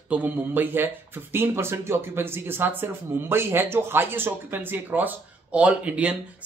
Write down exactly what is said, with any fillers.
तो वो मुंबई है। फिफ्टीन परसेंट की ऑक्यूपेंसी के साथ सिर्फ मुंबई है जो highest occupancy across all Indian